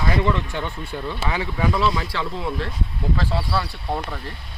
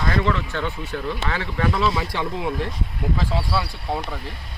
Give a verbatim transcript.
ఆయన కూడా వచ్చారు, చూశారు. ఆయనకు బెండలో మంచి అనుభవం ఉంది. ముప్పై సంవత్సరాల నుంచి కౌంటర్ అది.